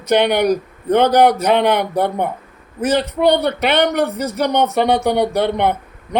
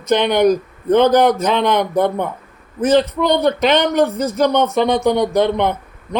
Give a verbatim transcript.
channel Yoga, Dhyana and Dharma. We explore the timeless wisdom of Sanatana Dharma